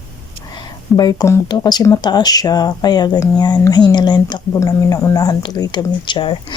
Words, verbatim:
barkong to kasi mataas siya, kaya ganyan. Mahina lang yung takbo namin na unahan tuloy kami char.